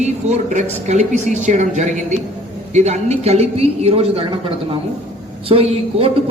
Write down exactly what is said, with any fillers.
Four drugs కలిపి seize చేయడం జరిగింది. ఇది అన్ని కలిపి ఈ రోజు తగన పెడుతున్నాము. సో ఈ కోర్టు